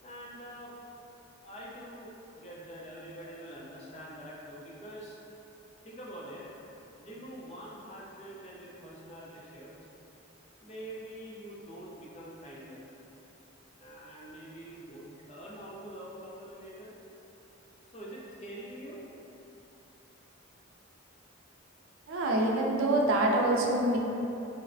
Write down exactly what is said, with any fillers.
And uh, I do get that everybody will understand that too, because think about it. Due to one hundred ten personality shifts, maybe you don't become kinder, and maybe you don't learn how to love someone later. So is it scary to you? Yeah, even though that also